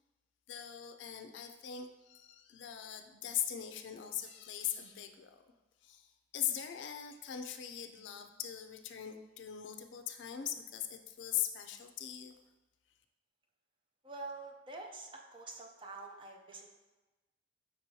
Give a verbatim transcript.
Though, and I think the destination also plays a big role. Is there a country you'd love to return to multiple times because it feels special to you? Well, there's a coastal town I visit